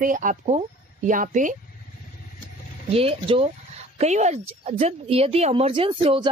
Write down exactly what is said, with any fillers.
से आपको यहाँ पे ये जो कई बार जब यदि इमरजेंसी हो